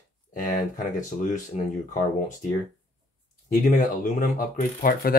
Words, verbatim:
and kind of gets loose, and then your car won't steer. They do make an aluminum upgrade part for that.